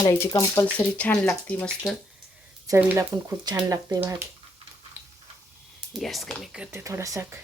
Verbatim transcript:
घालायची कंपल्सरी, छान लागते, मस्त चवीला पण खूप छान लागते भात. गॅस कमी करते थोडासा.